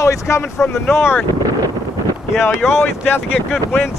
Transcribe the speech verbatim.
Always coming from the north, you know, you're always destined to get good winds